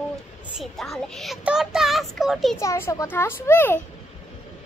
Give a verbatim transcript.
বুঝছি তাহলে। তোর তো আজকেও টিচার এসে কথা আসবে।